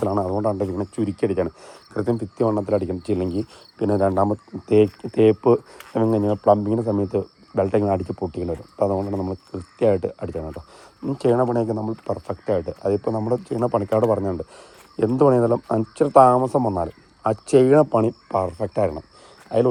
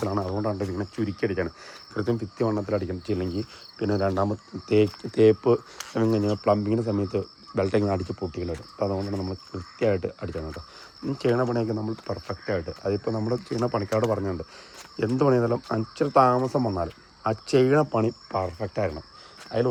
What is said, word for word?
ാണ് അതുകൊണ്ടാണ് ഇങ്ങനെ ചുരുക്കിയടിച്ചാണ്. കൃത്യം ഭിത്തി വണ്ണത്തിൽ അടിച്ചില്ലെങ്കിൽ പിന്നെ രണ്ടാമത് തേ തേപ്പ് സമയം കഴിഞ്ഞാൽ പ്ലംബിങ്ങിൻ്റെ സമയത്ത് ബെൽറ്റ് ഇങ്ങനെ അടിച്ച് പൊട്ടിക്കേണ്ടി വരും. അപ്പോൾ അതുകൊണ്ടാണ് നമ്മൾ കൃത്യമായിട്ട് അടിക്കണം കേട്ടോ. ചെയ്യണ പണിയൊക്കെ നമ്മൾ പെർഫെക്റ്റായിട്ട്, അതിപ്പോൾ നമ്മൾ ചെയ്യുന്ന പണിക്കാരോട് പറഞ്ഞുകൊണ്ട് എന്ത് പണി ചെയ്താലും അഞ്ചര താമസം വന്നാലും ആ ചെയ്യണ പണി പെർഫെക്റ്റായിരുന്നു. അതിൽ